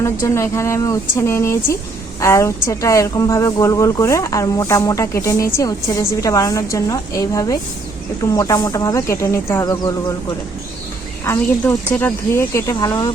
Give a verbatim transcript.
বানানোর জন্য এখানে আমি উচ্ছে নিয়ে নিয়েছি আর উচ্ছেটা এরকম ভাবে গোল গোল করে আর মোটা মোটা কেটে নিয়েছি। উচ্ছে রেসিপিটা বানানোর জন্য এইভাবে একটু মোটা মোটা ভাবে কেটে নিতে হবে গোল গোল করে। আমি কিন্তু উচ্ছেটা ধুয়ে কেটে ভালোভাবে